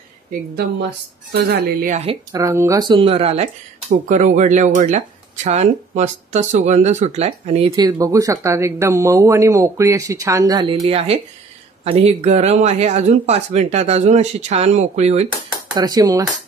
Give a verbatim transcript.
एकदम मस्त झालेली आहे, रंग सुंदर आलाय। कुकर उघडल्या उघडल्या छान मस्त सुगंध सुटलाय आणि इथे बघू शकता एकदम मऊ आणि मोकळी अशी छान झालेली आहे आणि ही गरम आहे। अजून पाच मिनिटात अजून अशी छान मोकळी होईल। तर अशी मस्त